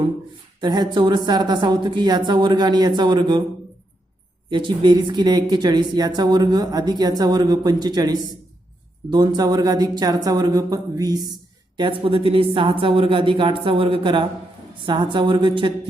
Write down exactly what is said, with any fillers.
तर ह्या चौरसचा अर्थ असा होतो की याचा वर्ग आणि याचा वर्ग याची बेरीज केली एक्केचाळीस, याचा वर्ग अधिक याचा वर्ग पंचेचाळीस, दोनचा वर्ग अधिक चारचा वर्ग वीस, त्याच पद्धतीने सहाचा वर्ग अधिक आठचा वर्ग करा, सहाचा वर्ग छत्तीस